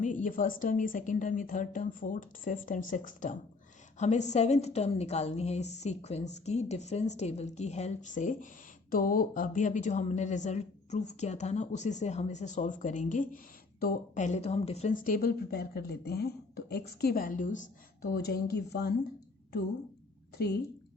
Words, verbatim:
ये first term, ये second term, ये third term, fourth, fifth and sixth term. हमें सेवेंथ टर्म निकालनी है इस सीक्वेंस की डिफरेंस टेबल की हेल्प से। तो अभी अभी जो हमने रिजल्ट प्रूव किया था ना, उसी से हम इसे सॉल्व करेंगे। तो पहले तो हम डिफरेंस टेबल प्रिपेयर कर लेते हैं। तो x की वैल्यूज़ तो हो जाएंगी वन, टू, थ्री,